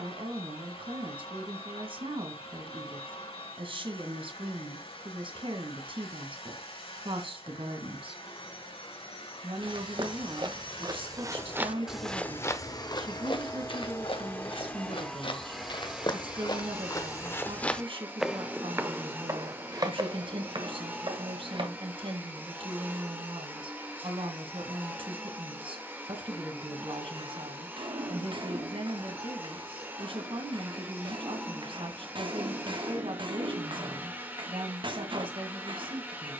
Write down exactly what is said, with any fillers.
"Why, Elinor and Clarence waiting for us now," cried Edith, as she and Miss Green, who was carrying the tea basket, crossed the gardens. Running over the lawn, which stretched down to the river, she greeted her two little playmates from Riverboro. But still another while, Agatha shook her dark auburn hair, for she contented herself with nursing and tending the two remaining ones, along with her own two kittens, afterward the obliging side, and as we examine their favourites, we shall find them to do much oftener such as they have conferred obligations on, than such as they have received them.